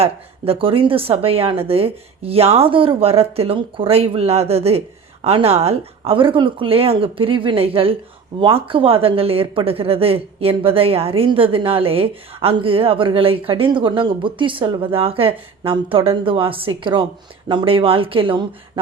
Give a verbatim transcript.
இந்த கொரிந்து சபையானது யாதொரு வரத்திலும் குறைவில்லாதது. ஆனால் அவர்களுக்குள்ளே அங்கு பிரிவினைகள், வாக்குவாதங்கள் ஏற்படுகிறது என்பதை அறிந்ததினாலே அங்கு அவர்களை கடிந்து கொண்டு அங்கு புத்தி சொல்வதாக நாம் தொடர்ந்து வாசிக்கிறோம். நம்முடைய வாழ்க்கையிலும்